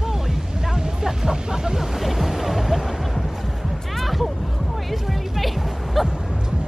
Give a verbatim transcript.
Oh, now you stepped off that. Ow! Oh, it is really big.